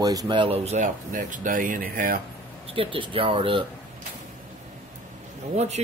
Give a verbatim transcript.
Always mellows out the next day anyhow. Let's get this jarred up. Now once you